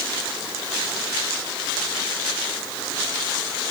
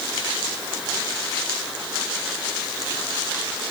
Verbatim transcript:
(no speech)